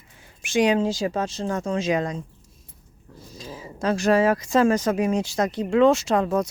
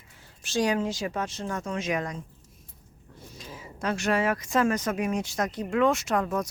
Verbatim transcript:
przyjemnie się patrzy na tą zieleń. Także jak chcemy sobie mieć taki bluszcz albo coś